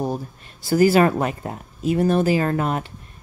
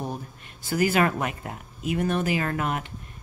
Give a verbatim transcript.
old. So these aren't like that. Even though they are not